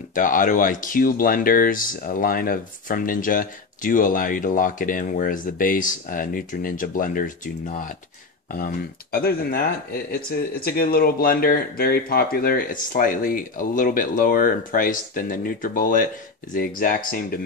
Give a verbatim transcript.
the Auto I Q blenders, a line of from Ninja, do allow you to lock it in, whereas the base uh, NutriNinja blenders do not. Um, other than that, it, it's a it's a good little blender, very popular. It's slightly a little bit lower in price than the NutriBullet. It's the exact same dimension.